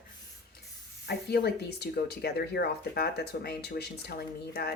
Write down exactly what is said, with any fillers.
I feel like these two go together here off the bat. That's what my intuition's telling me, that